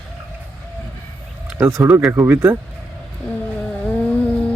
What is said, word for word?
ছোট কে কবিতা